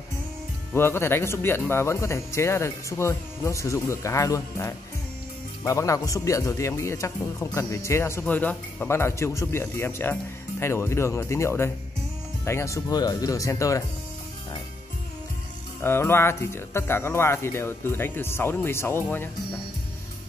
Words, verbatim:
vừa có thể đánh được súp điện mà vẫn có thể chế ra được súp hơi, nó sử dụng được cả hai luôn đấy. Mà bác nào có súp điện rồi thì em nghĩ là chắc cũng không cần phải chế ra súp hơi nữa. Mà bác nào chưa có súp điện thì em sẽ thay đổi cái đường tín hiệu đây, đánh ra súp hơi ở cái đường center này. Đấy. À, loa thì tất cả các loa thì đều từ đánh từ sáu đến mười sáu ohm nhé.